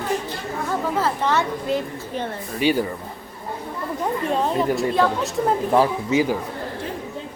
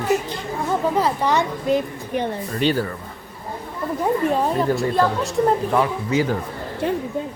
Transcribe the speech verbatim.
Aha baba, Darth Vader. Vader mı? Baba gel bir ya. Vader Yapmıştım ben bir. Darth Vader. Gel bir gel.